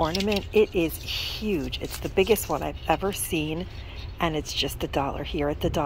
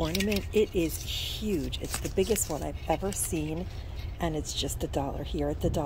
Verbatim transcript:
ornament. It is huge. It's the biggest one I've ever seen, and it's just a dollar here at the dollar.